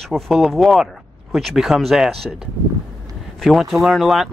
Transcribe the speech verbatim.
were full of water, which becomes acid. If you want to learn a lot